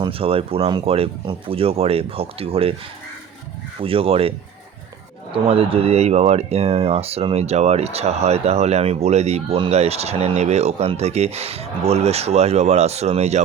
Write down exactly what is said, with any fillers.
সবাই প্রণাম করে, পুজো করে, ভক্তি ভরে পুজো করে। তোমাদের যদি এই বাবার আশ্রমে যাওয়ার ইচ্ছা হয় তাহলে আমি বলে দিই, বনগাঁ স্টেশনে নেবে, ওখান থেকে বলবে সুভাষ বাবার আশ্রমে যাব।